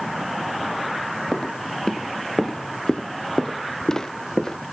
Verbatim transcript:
(no speech)